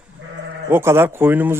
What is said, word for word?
O kadar koyunumuz